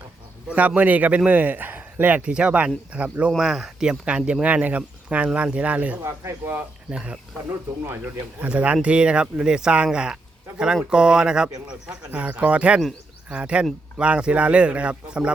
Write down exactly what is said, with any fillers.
ครับมื้อนี้ก็เป็นมื้อแรกที่ชาวบ้านนะครับลงมาเตรียมการเตรียมงานนะครับงานร้านเทราเลยนะครับสถานที่นะครับเราได้สร้างกะกำลังก่อนะครับก่อแท่นแท่นวางศิลาฤกษ์นะครับสำหรับ